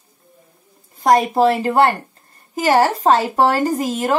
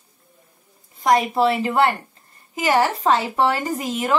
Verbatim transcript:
five point one. Here five point zero